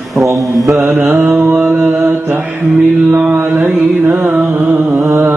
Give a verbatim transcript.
ربنا ولا تحمل علينا